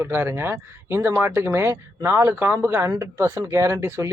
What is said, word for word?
சொல்கிறாருங்க. இந்த மாட்டுக்குமே நாலு காம்புக்கு ஹண்ட்ரட் பர்சன்ட் கேரண்டி சொல்லி